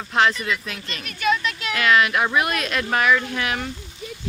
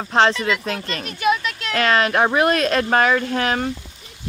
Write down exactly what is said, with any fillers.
positive thinking. And I really admired him